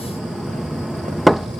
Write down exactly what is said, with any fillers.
(no speech)